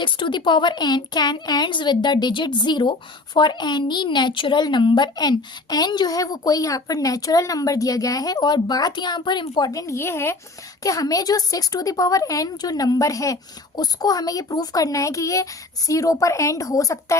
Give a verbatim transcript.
x to the power n can ends with the digit zero for any natural number n. n जो है वो कोई यहाँ पर नेचुरल नंबर दिया गया है और बात यहाँ पर इम्पॉर्टेंट ये है कि हमें जो six to the power n जो नंबर है उसको हमें ये प्रूव करना है कि ये जीरो पर एंड हो सकता है